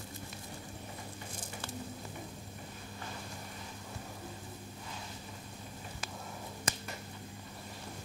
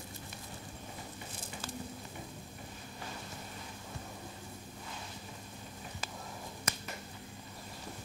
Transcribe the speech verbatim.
(no speech)